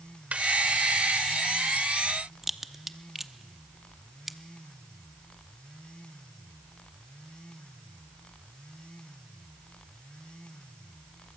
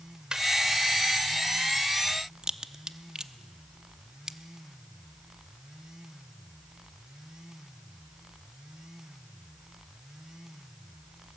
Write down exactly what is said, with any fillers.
(no speech)